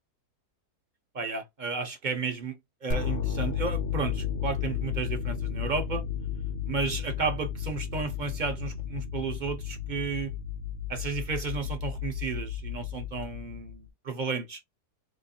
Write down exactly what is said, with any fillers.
Pá, yeah, eh, acho que é mesmo eh, interessante. Eu, prontos, claro que temos muitas diferenças na Europa, mas acaba que somos tão influenciados uns, uns pelos outros que essas diferenças não são tão reconhecidas e não são tão prevalentes.